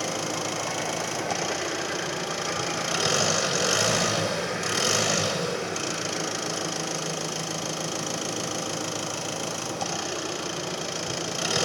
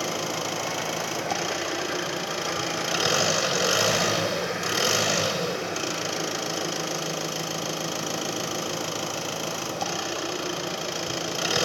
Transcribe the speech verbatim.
(no speech)